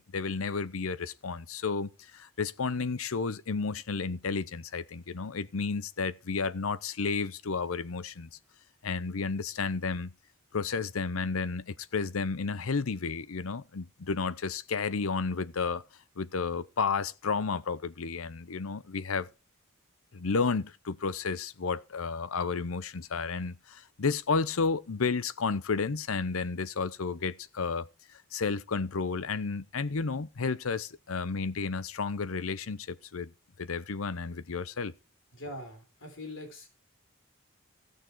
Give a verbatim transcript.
there will never be a response. So responding shows emotional intelligence, I think. You know, it means that we are not slaves to our emotions, and we understand them, process them, and then express them in a healthy way. You know, do not just carry on with the with the past trauma probably. And you know, we have learned to process what uh, our emotions are, and this also builds confidence, and then this also gets uh, self control, and and you know, helps us uh, maintain a stronger relationships with with everyone and with yourself. Yeah, I feel like s-